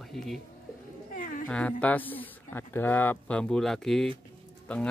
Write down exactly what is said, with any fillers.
Atas ada bambu lagi.